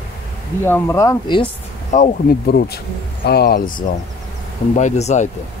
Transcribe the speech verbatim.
Die am Rand ist auch mit Brut. Also, von beiden Seiten.